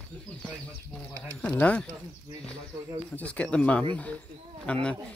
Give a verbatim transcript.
Hello. I'll just get the mum and the